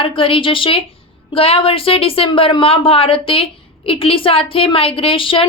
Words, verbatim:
કરી જશે। ગયા વર્ષે ડિસેમ્બરમાં ભારતે ઇટલી સાથે માઇગ્રેશન